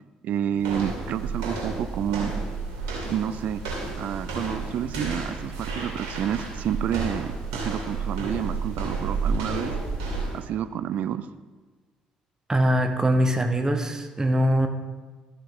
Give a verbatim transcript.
Eh, creo que es algo poco común. No sé, ah, cuando sueles ir a, a estos parques de atracciones, siempre has sido con tu familia, me has contado, pero ¿alguna vez has ido con amigos? Ah, con mis amigos no,